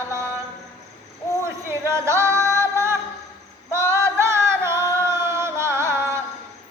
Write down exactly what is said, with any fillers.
उशीर झाला बाजाराला